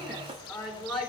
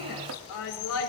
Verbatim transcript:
I'd like